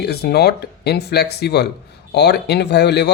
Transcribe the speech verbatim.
is not inflexible or inviolable